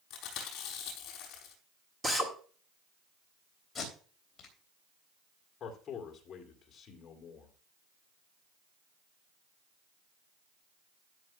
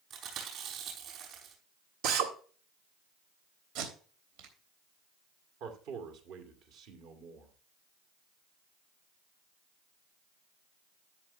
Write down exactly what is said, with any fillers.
Arthurus waited to see no more.